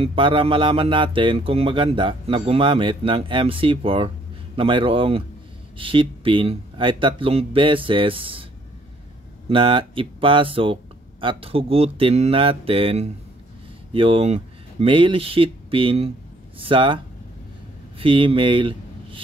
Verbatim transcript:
para malaman natin kung maganda na gumamit ng M C four na mayroong sheet pin ay tatlong beses na ipasok at hugutin natin yung male sheet pin sa female